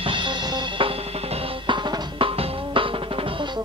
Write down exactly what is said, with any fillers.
(no speech)